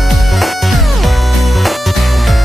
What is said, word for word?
(no speech)